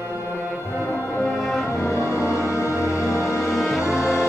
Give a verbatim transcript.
(no speech)